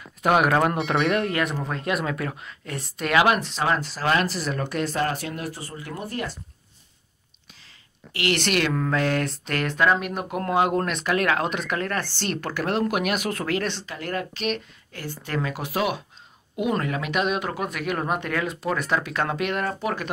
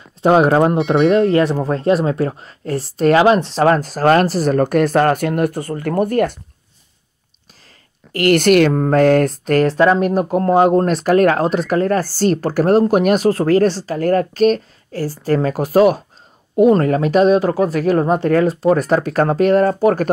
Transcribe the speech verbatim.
Estaba grabando otro video y ya se me fue, ya se me piró. Este, avances, avances, avances de lo que he estado haciendo estos últimos días. Y sí, me, este, estarán viendo cómo hago una escalera, otra escalera, sí, porque me da un coñazo subir esa escalera que este, me costó uno y la mitad de otro conseguir los materiales por estar picando piedra, porque